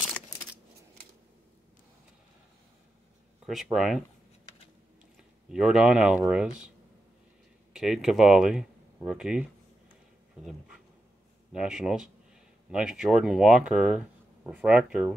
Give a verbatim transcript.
Kris Bryant, Yordan Alvarez, Cade Cavalli, rookie for the Nationals. Nice Jordan Walker refractor